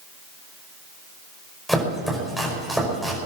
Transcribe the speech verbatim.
(no speech)